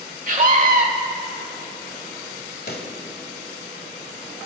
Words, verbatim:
(no speech)